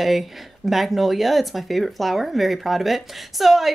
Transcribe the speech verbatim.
Magnolia. It's my favorite flower. I'm very proud of it. So I